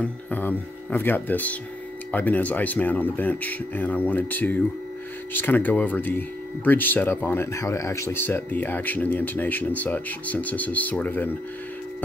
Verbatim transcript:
Um, I've got this Ibanez Iceman on the bench, and I wanted to just kind of go over the bridge setup on it and how to actually set the action and the intonation and such, since this is sort of an